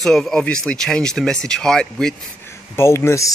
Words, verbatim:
So I've obviously changed the message height, width, boldness,